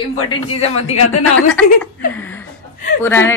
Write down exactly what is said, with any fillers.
Important चीजें मत दिखाते ना। पुराने